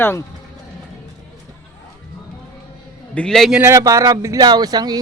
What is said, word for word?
Biglayin nyo na lang para bigla o isang